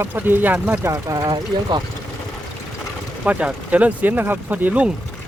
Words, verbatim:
พอดียานมาจากเอียงก่อนมาจากเจริญศิลป์นะครับพอดีลุง